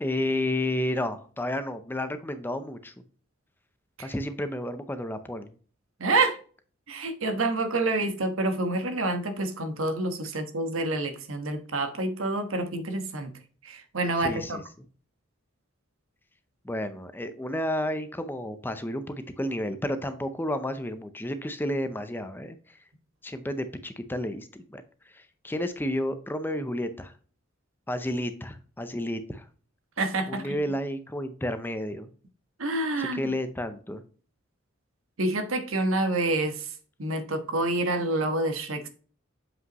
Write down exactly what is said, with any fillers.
Eh, no, todavía no. Me la han recomendado mucho. Así que siempre me duermo cuando la ponen. Yo tampoco lo he visto, pero fue muy relevante pues con todos los sucesos de la elección del Papa y todo, pero fue interesante. Bueno, va, Sí, te sí, toca. sí. Bueno, eh, una ahí como para subir un poquitico el nivel, pero tampoco lo vamos a subir mucho. Yo sé que usted lee demasiado, ¿eh? Siempre desde chiquita leíste. Bueno, ¿quién escribió Romeo y Julieta? Facilita, facilita. Un nivel ahí como intermedio. Sé que lee tanto. Fíjate que una vez me tocó ir al Lobo de Shakespeare